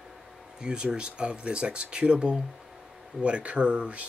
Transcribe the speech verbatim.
users of this executable, what occurs